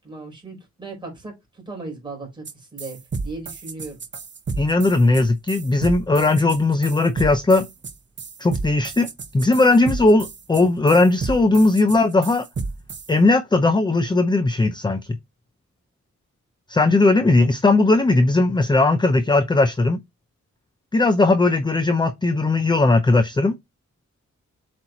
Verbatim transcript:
Ama şimdi tutmaya kalksak tutamayız Bağdat Caddesi'nde ev diye düşünüyorum. İnanırım ne yazık ki. Bizim öğrenci olduğumuz yıllara kıyasla çok değişti. Bizim öğrencimiz ol, ol, öğrencisi olduğumuz yıllar daha emlakla daha ulaşılabilir bir şeydi sanki. Sence de öyle miydi? İstanbul'da öyle miydi? Bizim mesela Ankara'daki arkadaşlarım biraz daha böyle görece maddi durumu iyi olan arkadaşlarım